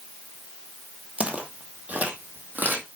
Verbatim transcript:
(no speech)